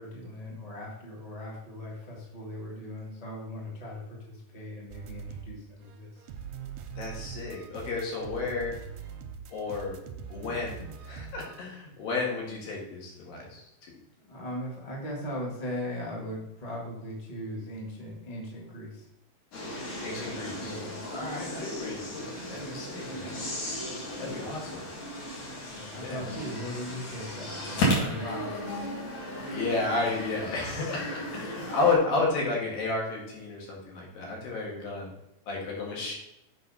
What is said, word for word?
doing or after or after like festival they were doing. So I would want to try to participate and maybe introduce them to this. That's sick. Okay, so where or when when would you take this device to? Um, if, I guess I would say I would probably choose ancient ancient Greece. Ancient Greece. All right, that's great. That'd be sick, man. That'd be awesome. Yeah. Yeah, I yeah. I would I would take like an A R fifteen or something like that. I'd take like a gun, like like a machine.